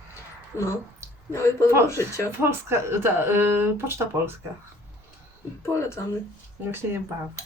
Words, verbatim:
No, miałeś podobne życie. Polska, ta, y, Poczta Polska. Polecamy. Właśnie nie bałem.